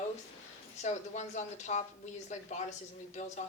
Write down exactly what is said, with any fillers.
both. So the ones on the top, we used like bodices and we built off